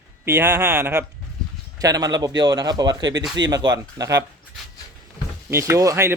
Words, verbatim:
ปีห้าห้านะครับใช้น้ำมันระบบเดียวนะครับประวัติเคยเป็นแท็กซี่มาก่อนนะครับมีคิ้วให้